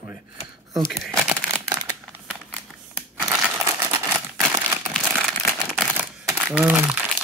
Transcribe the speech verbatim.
Boy. Okay. Um...